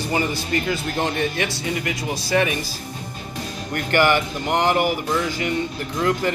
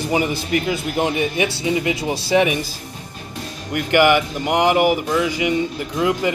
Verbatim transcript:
One of the speakers, we go into its individual settings. We've got the model, the version, the group that